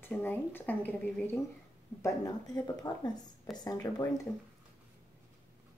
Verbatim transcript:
Tonight I'm going to be reading But Not the Hippopotamus by Sandra Boynton.